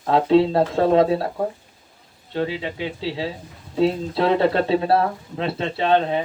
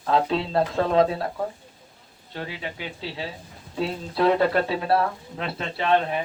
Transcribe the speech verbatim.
Ating नक्सलवादी ना को चोरी डकैती है, तीन चोरी डकैती में ना भ्रष्टाचार है,